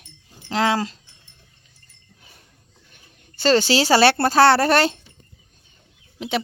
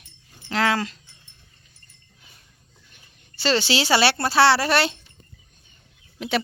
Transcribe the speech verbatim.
งามซื้อสีสแลกมาทาได้เฮ้ยมันจะ